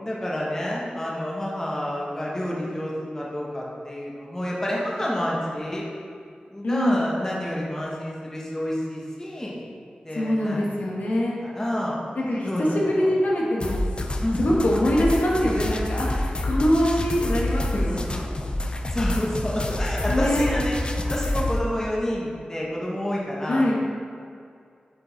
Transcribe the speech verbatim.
だからね、あの、母が料理上手かどうかっていうのも、やっぱり母の味が何よりも安心するし、美味しいし、そうで、ななんですよね。から、なんか久しぶそうそうそう。りに食べても、あ、すごく思い出しますよね。なんか、あ、この味ってなりますよ。そうそう。私がねね、私も子供よにんいて、子供多いからはい。